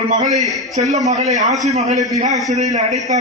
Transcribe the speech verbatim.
மகளை செல்ல மகளை ஆசி மகளை பீகார் சிறையில் அடைத்தார்.